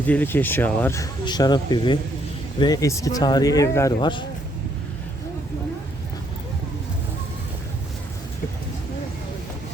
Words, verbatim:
Hediyelik eşyalar, şarap evi ve eski tarihi evler var.